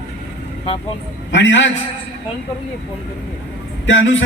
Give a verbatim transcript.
आणि आज फोन करून ये फोन करून ये त्यानुसार